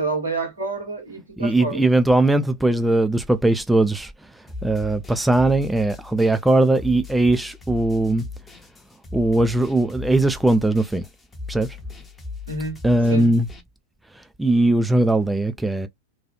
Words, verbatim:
dei à corda e tu e, e eventualmente depois de, dos papéis todos uh, passarem, é aldeia à corda e eis o, o, o eis as contas no fim, percebes? Uhum. Um, e o jogo da aldeia, que é